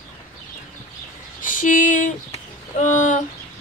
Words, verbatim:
She, uh...